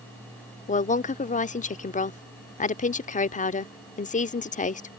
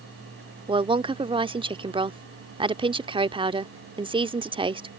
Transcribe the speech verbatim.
Boil one cup of rice in chicken broth, add a pinch of curry powder and season to taste